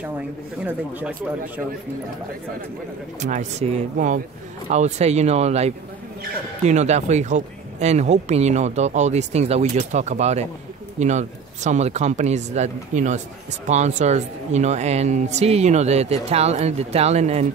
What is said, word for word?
showing, you know, they just started showing female bodies on T V. I see. Well, I would say, you know, like, you know, definitely hope and hoping, you know, the, all these things that we just talk about it, you know, some of the companies that, you know, sponsors, you know, and see, you know, the, the talent, the talent and